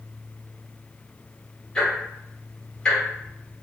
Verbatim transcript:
(no speech)